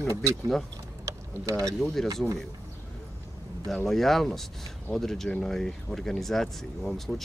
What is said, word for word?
Bitno da ljudi razumiju da lojalnost određenoj organizaciji, u ovom slučaju